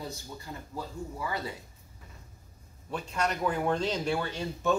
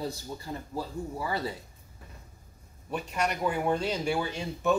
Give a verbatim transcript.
What kind of what? Who are they? What category were they in? They were in both.